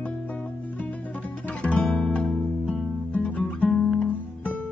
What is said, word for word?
(no speech)